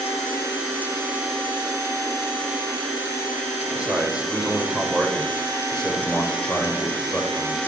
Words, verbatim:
Besides, who's only Tom Barkin? He said he wants to try and take the Sutton